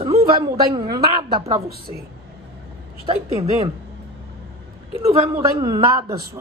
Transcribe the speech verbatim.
não vai mudar em nada para você. Está entendendo? Que não vai mudar em nada a sua